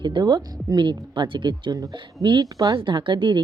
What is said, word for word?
রেখে দেবো মিনিট পাঁচেকের জন্য। মিনিট পাঁচ ঢাকা দিয়ে